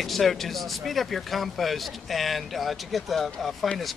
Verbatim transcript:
So to speed up your compost and uh, to get the uh, finest